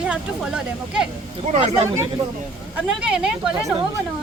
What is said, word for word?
We have to follow them, okay? আপোনালোকে এনেকৈ ক'লে নহ'ব নহয়।